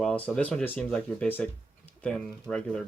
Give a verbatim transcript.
well. So this one just seems like your basic thin regular